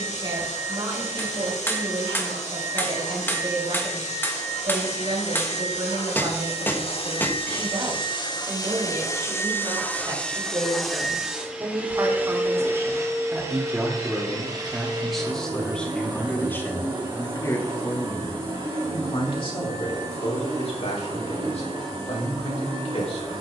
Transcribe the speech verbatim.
share mountain people's simulation of credit and today weapons from his surrender to the burning abundance of his spirit. He does. And knowing it, she need not expect to go within. Only part compensation. That ejaculate transmisses letters came under the chin and appeared before me. He planned to celebrate the close of his bachelor days by imprinting a kiss on